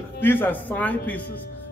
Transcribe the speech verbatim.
These are side pieces